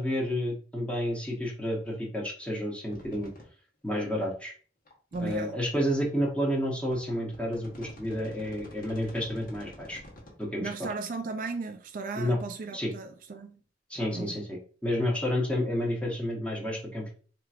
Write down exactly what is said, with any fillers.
ver eh, também sítios para, para ficares que sejam assim um bocadinho mais baratos. Uh, as coisas aqui na Polónia não são assim muito caras, o custo de vida é, é manifestamente mais baixo do que em Na Portugal. restauração também? Restaurante? Não, Posso ir ao sim, restaurante? sim, sim, Ok. sim, sim. Mesmo em restaurantes é, é manifestamente mais baixo do que em Portugal.